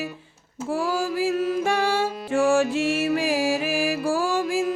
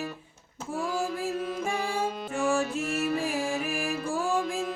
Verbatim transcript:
गोविंदा जो जी मेरे गोविंद।